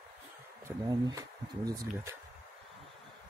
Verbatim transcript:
Когда они отводят взгляд.